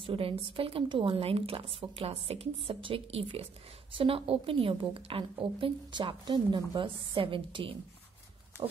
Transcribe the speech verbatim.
Students, welcome to online class for class second subject E V S. So now open your book and open chapter number seventeen.